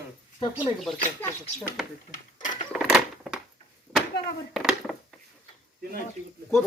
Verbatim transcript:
step नहीं के बरकत step देखते बराबर